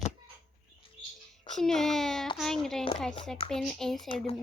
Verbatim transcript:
Şimdi hangi renk açsak, benim en sevdiğim